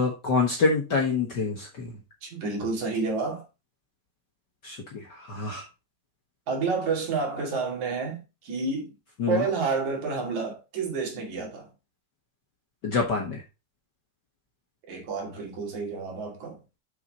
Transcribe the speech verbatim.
Constantine थे उसके। बिल्कुल सही जवाब। शुक्रिया। हाँ। अगला प्रश्न आपके सामने है कि पर्ल हम्म हार्बर पर हमला किस देश ने किया था? जापान ने। एक और बिल्कुल सही जवाब आपका।